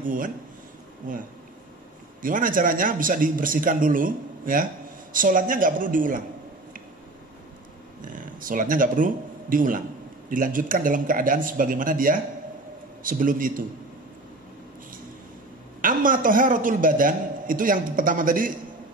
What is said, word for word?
Kan? Wah. Gimana caranya? Bisa dibersihkan dulu, ya. Sholatnya nggak perlu diulang. Nah, sholatnya nggak perlu diulang. Dilanjutkan dalam keadaan sebagaimana dia sebelum itu. Amma taharatul badan, itu yang pertama tadi